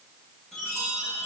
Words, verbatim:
(no speech)